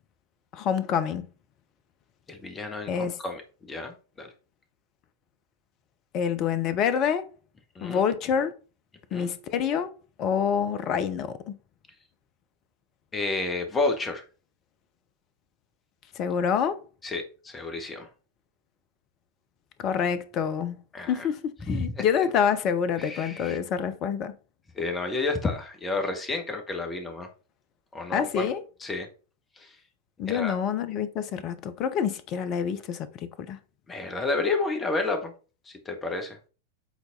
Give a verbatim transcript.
Homecoming. El villano en Es Homecoming. Ya, dale. el Duende Verde, Ujú, Vulture, ujú. Misterio o Rhino. Eh, Vulture. ¿Seguro? Sí, segurísimo. Correcto. Ah, Yo no estaba segura, te cuento, de esa respuesta. sí, no, yo ya está. Yo recién creo que la vi nomás. ¿O ¿Ah, no? Bueno, sí? sí. Yo Era, no, no la he visto hace rato. Creo que ni siquiera la he visto esa película. ¿verdad? Deberíamos ir a verla, po, si te parece.